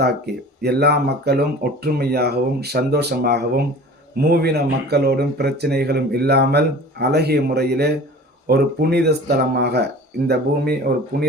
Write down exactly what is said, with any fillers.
தாக்கி எல்லா மக்களும் ஒற்றுமையாகவும் சந்தோஷமாகவும் மூவின மக்களோடும் பிரச்சனைகளும் இல்லாமல் அழகிய முறையிலே ஒரு புனித ஸ்தலமாக இந்த பூமி ஒரு புனித